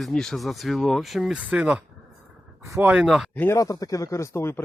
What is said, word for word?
Пізніше зацвіло. В общем, місцина файна. Генератор таки використовую